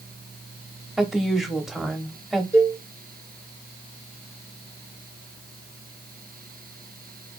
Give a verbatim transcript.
at the usual time. And